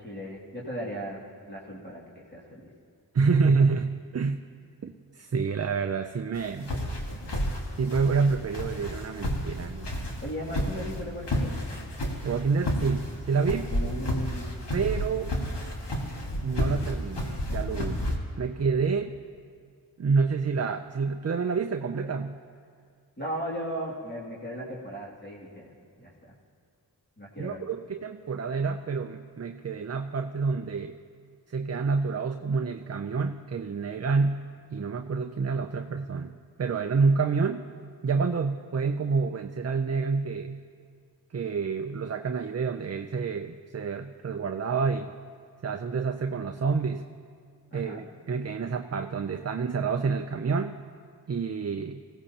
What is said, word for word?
Yo te daría el azul para que seas feliz. Sí, la verdad, sí me... Sí, pues hubiera preferido vivir una mentira. Oye, ¿más no la viste de Walking Dead? ¿De Walking Dead? Sí, sí la vi, mm. pero no la terminé, ya lo vi. Me quedé, no sé si la... Si, ¿tú también la viste completa? No, yo me, me quedé en la temporada seis y dije, ya está. No quiero no me acuerdo qué temporada era, pero me quedé en la parte donde se quedan atorados como en el camión, el Negan, y no me acuerdo quién era la otra persona. Pero eran un camión, ya cuando pueden como vencer al Negan que, que lo sacan ahí de donde él se, se resguardaba y se hace un desastre con los zombies. Eh, me quedé en esa parte donde están encerrados en el camión y